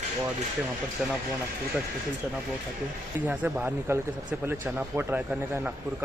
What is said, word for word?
और देखते हैं वहाँ पर चना पोहा, नागपुर का स्पेशल चना पोहा खाते हैं। यहाँ से बाहर निकल के सबसे पहले चना पोहा ट्राई करने का है नागपुर का।